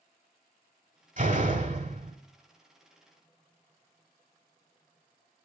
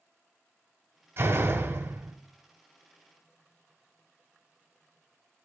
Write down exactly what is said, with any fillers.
(no speech)